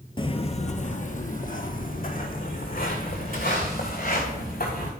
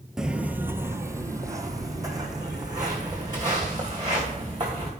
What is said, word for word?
(no speech)